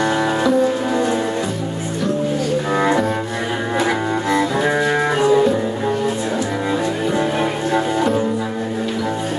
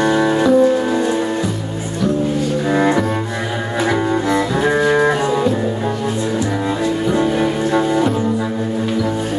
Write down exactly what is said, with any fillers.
(no speech)